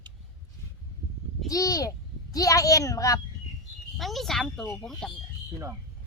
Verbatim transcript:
G G I N ครับมันมีสามตัวผมจำพี่น้อง